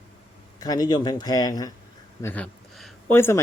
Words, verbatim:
ค่านิยมแพงๆฮะนะครับโอ้ยสมัย